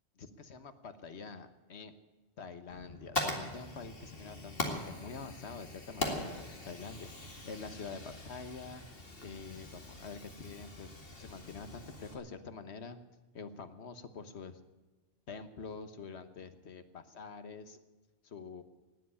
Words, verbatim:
Dice que se llama Pattaya en Tailandia. Realmente es un país que se mira bastante muy avanzado de cierta manera. Tailandia es la ciudad de Pattaya. Eh, vamos a ver que tiene, pues, se mantiene bastante fresco de cierta manera. Es famoso por sus templos, sus grandes este, bazares, su